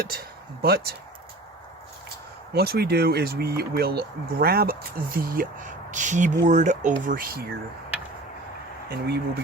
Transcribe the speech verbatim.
But what we do is we will grab the keyboard over here, and we will be